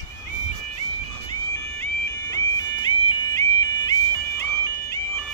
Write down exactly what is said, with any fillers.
(no speech)